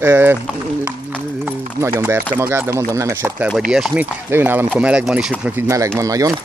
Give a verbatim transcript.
Ö, nagyon verte magát, de mondom, nem esett el, vagy ilyesmi. De ő nálam, amikor meleg van, és most így meleg van nagyon.